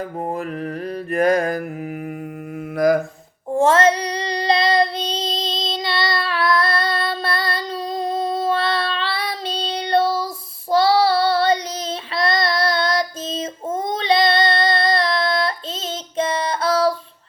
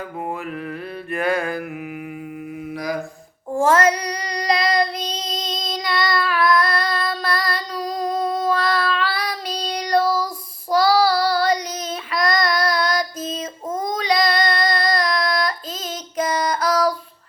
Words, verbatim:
الجنة والذين آمنوا وعملوا الصالحات أولئك